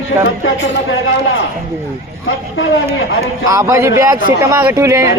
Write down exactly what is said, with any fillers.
Abaji bag seat मागे ठेवले